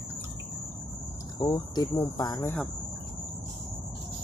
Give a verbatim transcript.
โอ้ติดมุมปากเลยครับ